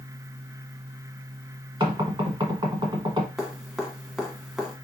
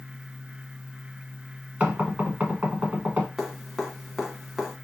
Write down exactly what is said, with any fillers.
(no speech)